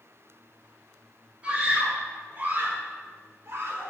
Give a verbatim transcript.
(no speech)